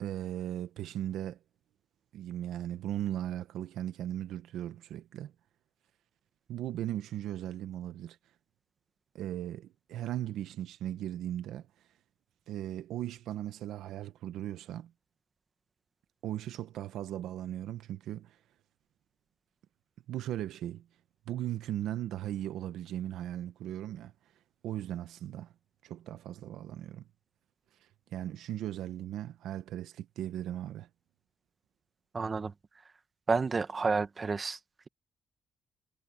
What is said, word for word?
Ee, peşindeyim yani. Bununla alakalı kendi kendimi dürtüyorum sürekli. Bu benim üçüncü özelliğim olabilir. Ee, Herhangi bir işin içine girdiğimde e, o iş bana mesela hayal kurduruyorsa o işe çok daha fazla bağlanıyorum. Çünkü bu şöyle bir şey. Bugünkünden daha iyi olabileceğimin hayalini kuruyorum ya. O yüzden aslında çok daha fazla bağlanıyorum. Yani üçüncü özelliğime hayalperestlik diyebilirim abi. Anladım. Ben de hayalperest